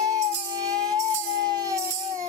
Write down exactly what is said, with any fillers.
(no speech)